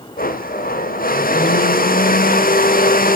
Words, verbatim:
(no speech)